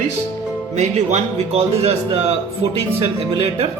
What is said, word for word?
Mainly one, we call this as the fourteen cell emulator.